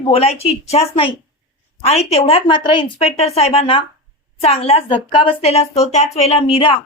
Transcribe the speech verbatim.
बोलायची इच्छाच नाही. आणि तेवढ्यात मात्र इन्स्पेक्टर साहेबांना चांगलाच धक्का बसलेला असतो. त्याच वेळेला मीरा